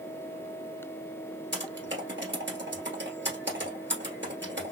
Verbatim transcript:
(no speech)